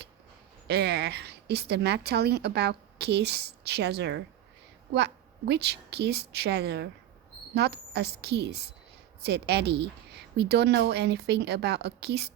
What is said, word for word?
Uh, is the map telling about Kiss Treasure? What? Which Kiss Treasure? Not a kiss, said Eddie. We don't know anything about a Kiss